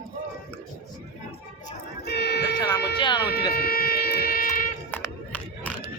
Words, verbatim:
নাম হচ্ছে